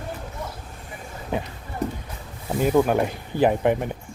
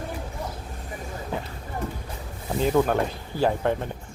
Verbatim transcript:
อันนี้รุ่นอะไรใหญ่ไปไหมเนี่ย